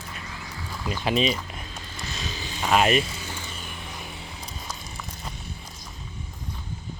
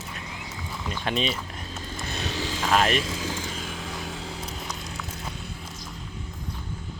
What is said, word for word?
นี่คันนี้ขาย